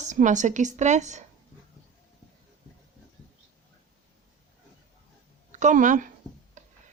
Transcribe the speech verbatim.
más equis tres, coma,